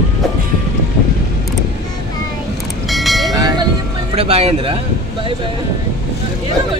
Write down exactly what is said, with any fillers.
ఇప్పుడే బాయ్ అయిందిరా. Bye bye.